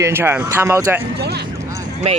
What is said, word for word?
源泉探某隻。